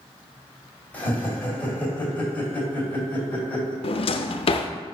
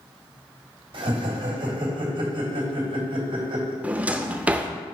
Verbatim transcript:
(no speech)